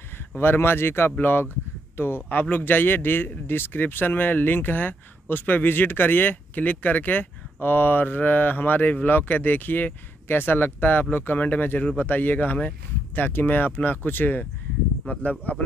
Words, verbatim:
वर्मा जी का ब्लॉग। तो आप लोग जाइए, डिस्क्रिप्शन में लिंक है, उस पर विजिट करिए क्लिक करके और हमारे ब्लॉग के देखिए कैसा लगता है। आप लोग कमेंट में ज़रूर बताइएगा हमें, ताकि मैं अपना कुछ मतलब अपने